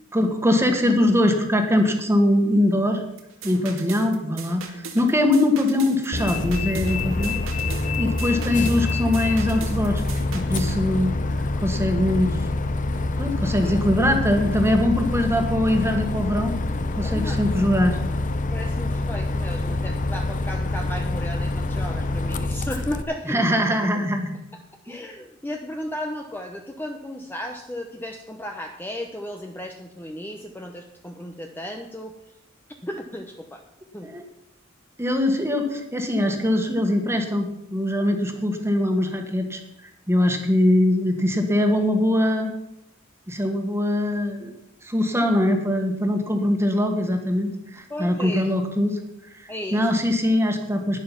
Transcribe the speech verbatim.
Consegue ser dos dois, porque há campos que são indoor, em pavilhão, vá lá. Nunca é muito um pavilhão muito fechado, mas é um pavilhão. E depois tens uns que são mais outdoor, por isso consegues, consegues equilibrar. Também é bom porque depois dá para o inverno e para o verão, consegues sempre jogar. Parece-me perfeito mesmo, até porque dá para ficar um bocado mais moreno enquanto joga, para mim isso. Ia-te perguntar uma coisa, tu quando começaste tiveste de comprar raquete ou eles emprestam-te no início para não teres de te comprometer tanto? Desculpa. Eles, eu, é assim, acho que eles, eles emprestam, geralmente os clubes têm lá umas raquetes, eu acho que isso até é uma boa, isso é uma boa solução, não é? Para, para não te comprometeres logo, exatamente, para comprar logo tudo. É não, sim, sim, acho que dá para